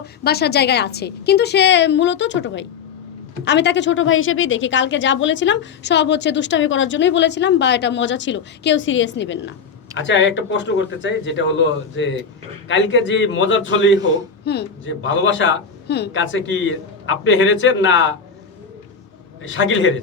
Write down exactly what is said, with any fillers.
বাসার জায়গায় আছে, কিন্তু সে মূলত ছোট ভাই। আমি তাকে ছোট ভাই হিসেবেই দেখি। কালকে যা বলেছিলাম সব হচ্ছে দুষ্টামি করার জন্যই বলেছিলাম, বা এটা মজা ছিল, কেউ সিরিয়াস নেবেন না। আচ্ছা, একটা প্রশ্ন করতে চাই, যেটা হলো যে কালকে যে মজার ছলেই হোক, যে ভালোবাসা কাছে কি আপনি হেরেছেন না শাকিল হেরেছে?